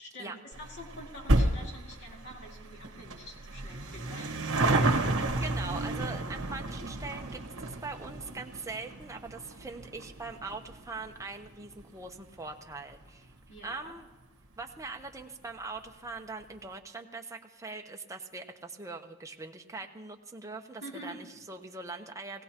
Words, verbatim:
Stimmt. Ja. Ist auch so ein Grund, warum ich in Deutschland nicht gerne fahre, weil ich irgendwie Ampel nicht so schnell finde. Genau, also an manchen Stellen gibt es das bei uns ganz selten, aber das finde ich beim Autofahren einen riesengroßen Vorteil. Ja. Ähm, was mir allerdings beim Autofahren dann in Deutschland besser gefällt, ist, dass wir etwas höhere Geschwindigkeiten nutzen dürfen, dass mhm. wir da nicht so wie so Landeier